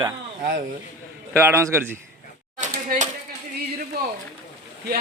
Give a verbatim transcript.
तो आडभान्स कर